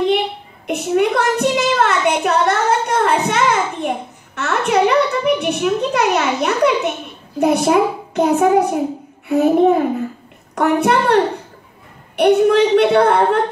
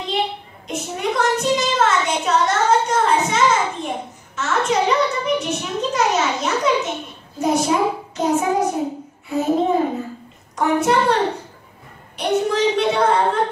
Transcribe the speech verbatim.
ये इसमें कौन सी नई बात है? चौदह अगस्त तो हर साल आती है। आओ चलो तो फिर जश्न की तैयारियां करते हैं। जश्न? कैसा जश्न? हमें नहीं आना। कौन सा मुल्क? इस मुल्क में तो हर वक्त